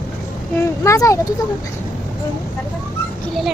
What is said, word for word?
माझा आहे का तुझा?